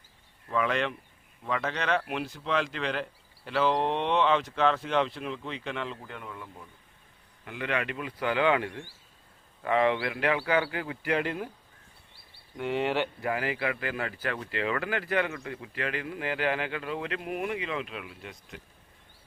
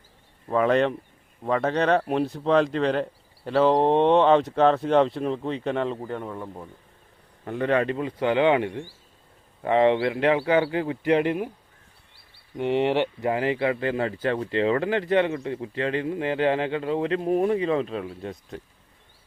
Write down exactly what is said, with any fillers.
വളയം വടകര മുനിസിപ്പാലിറ്റി വരെ എല്ലാ ആവശ്യ കാർഷിക ആവശ്യങ്ങൾക്കും ഈ കനാലിൽ കൂടിയാണ് വെള്ളം പോകുന്നത്. നല്ലൊരു അടിപൊളി സ്ഥലമാണിത്. വരേണ്ട ആൾക്കാർക്ക് കുറ്റ്യാടിയിൽ നിന്ന് നേരെ ജാനകിക്കാട്ടിൽ നിന്ന് അടിച്ചാൽ കുറ്റി എവിടെ നിന്ന് അടിച്ചാലും കിട്ടും. കുറ്റ്യാടിയിൽ നിന്ന് നേരെ ജാനകിക്കാട്ട് ഒരു മൂന്ന് കിലോമീറ്ററേ ഉള്ളൂ ജസ്റ്റ്.